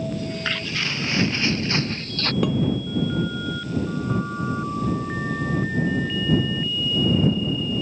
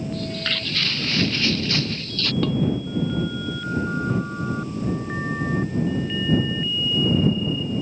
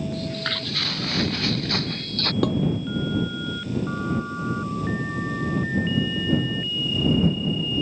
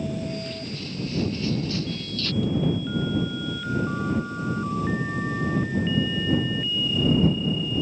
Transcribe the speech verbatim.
(no speech)